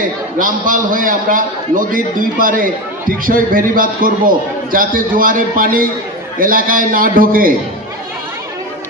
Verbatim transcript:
রামপাল হয়ে আমরা নদীর দুই পারে টিকসই বেড়িবাঁধ করব, যাতে জোয়ারের পানি এলাকায় না ঢোকে।